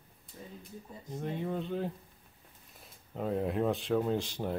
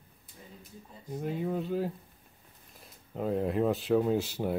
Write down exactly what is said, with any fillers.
Ready to get that snake? Anything you want to say? Oh yeah, he wants to show me his snake.